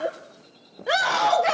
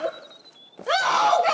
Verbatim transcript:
(no speech)